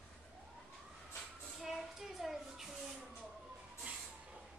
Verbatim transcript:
The characters are the tree and the boy.